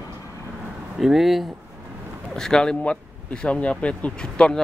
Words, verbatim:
Ini sekali muat bisa mencapai tujuh ton.